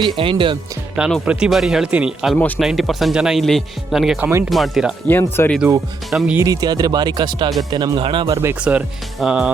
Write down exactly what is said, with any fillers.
and ನಾನು ಪ್ರತಿ ಬಾರಿ ಹೇಳ್ತೀನಿ, ಆಲ್ಮೋಸ್ಟ್ ನೈಂಟಿ ಪರ್ಸೆಂಟ್ ಜನ ಇಲ್ಲಿ ನನಗೆ ಕಮೆಂಟ್ ಮಾಡ್ತೀರಾ, ಏನು ಸರ್ ಇದು ನಮ್ಗೆ ಈ ರೀತಿ ಆದರೆ ಭಾರಿ ಕಷ್ಟ ಆಗುತ್ತೆ, ನಮ್ಗೆ ಹಣ ಬರಬೇಕು ಸರ್,